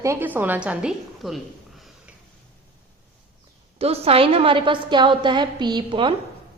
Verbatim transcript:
हैं कि सोना चांदी तुल्य। तो साइन हमारे पास क्या होता है, पी अपॉन